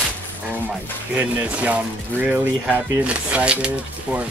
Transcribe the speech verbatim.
Oh my goodness, y'all, I'm really happy and excited for